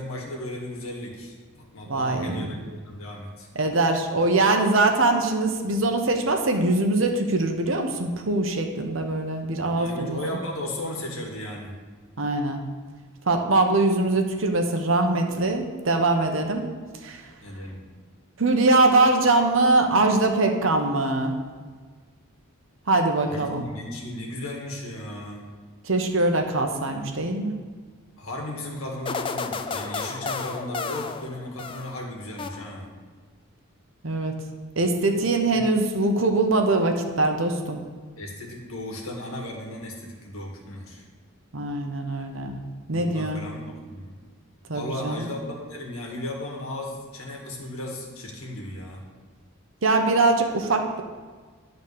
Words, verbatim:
Başta böyle bir güzellik. Vay. Eder. O yani zaten şimdi biz onu seçmezsek yüzümüze tükürür biliyor musun? Puh şeklinde böyle bir ağız. O yapmadı, o sonra seçirdi yani. Aynen. Fatma abla yüzümüze tükürmesin rahmetli. Devam edelim. Evet. Hülya Darcan mı? Ajda Pekkan mı? Hadi bakalım. Ne güzelmiş ya. Keşke öyle kalsaymış değil mi? Harbi bizim kadınlar. Yani Yeşilçam kadınlar o dönemin kadınları harbi güzelmiş ha. Evet. Estetiğin henüz vuku bulmadığı vakitler dostum. Estetik doğuştan, ana kadından estetikli doğuştunlar. Aynen öyle. Ne diyor? Tabii canım. Vallahi Ajda derim ya. Hülya ablanın ağız, çene kısmı biraz çirkin gibi ya. Ya birazcık ufak